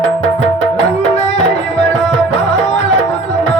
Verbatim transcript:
ನನ್ನೇ ಇವಳ ಬಾಳ ಕುಸುಮ